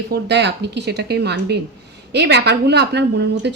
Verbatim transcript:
Effort দেয় আপনি কি সেটাকে মানবেন? এই ব্যাপারগুলো আপনার মনের মধ্যে